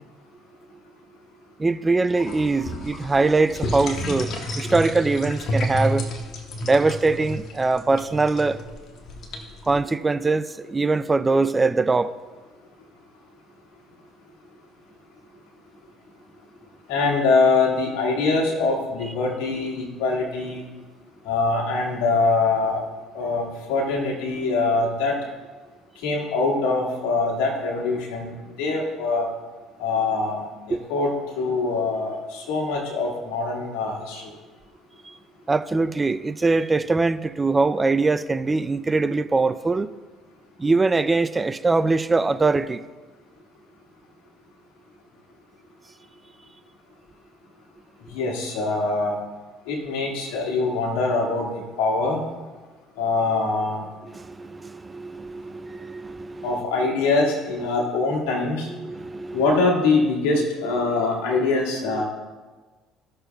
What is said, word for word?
It really is. It highlights how uh, historical events can have devastating uh, personal consequences, even for those at the top. And uh, the ideas of liberty, equality, uh, and uh, uh, fraternity uh, that came out of uh, that revolution, they've uh, uh, echoed through uh, so much of modern uh, history. Absolutely. It's a testament to how ideas can be incredibly powerful, even against established authority. Yes, uh, it makes uh, you wonder about the power uh, of ideas in our own times. What are the biggest uh, ideas? Uh,